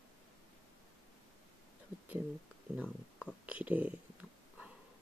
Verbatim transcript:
とてもなんか綺麗な